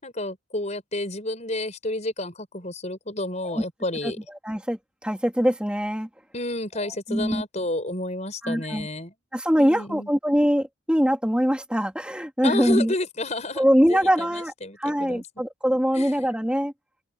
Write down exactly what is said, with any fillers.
なんかこうやって自分で一人時間確保することも、やっぱり大切大切ですね。うん、大切だうん。なと思いましたはい。ね。あ、そのイヤホンうん。ほんとにいいなと思いました。うあ、ほんん。とですか？こう見ぜながらひ試してみてくはい、ださい。こ子供を見ながらね。